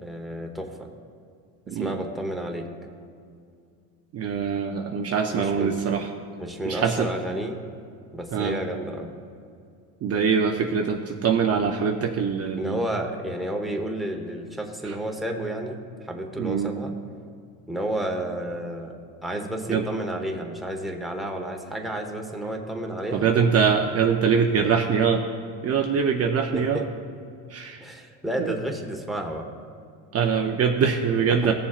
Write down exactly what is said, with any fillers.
آه، تحفة. اسمها مم. بطمن عليك. آه، لا، انا مش عارف اسمها مش الأغنية دي من الصراحة. مش من مش أشهر حاسس. أغانيه، بس هي اه. جامدة أوي. ده ايه بقى فكرتها؟ بتطمن على حبيبتك ال إن هو ال- يعني هو بيقول لل- للشخص اللي هو سابه، يعني حبيبته اللي هو سابها، مم. إن هو آه، عايز بس يب. يطمن عليها، مش عايز يرجع لها ولا عايز حاجة، عايز بس إن هو يطمن طب عليها. ياض انت، ياض انت ليه بتجرحني ياض؟ ياض ليه بتجرحني ياض؟ لا أنت تخش تسمعها بقى. انا بجد بجد